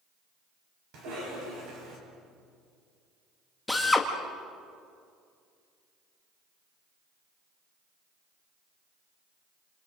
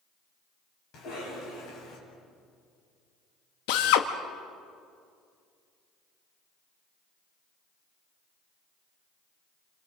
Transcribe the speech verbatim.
(no speech)